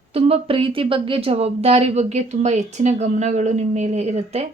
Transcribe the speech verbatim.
ತುಂಬ ಪ್ರೀತಿ ಬಗ್ಗೆ, ಜವಾಬ್ದಾರಿ ಬಗ್ಗೆ ತುಂಬ ಹೆಚ್ಚಿನ ಗಮನಗಳು ನಿಮ್ಮ ಮೇಲೆ ಇರುತ್ತೆ.